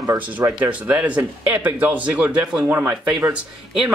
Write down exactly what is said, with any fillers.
versus right there. So that is an epic Dolph Ziggler. Definitely one of my favorites in my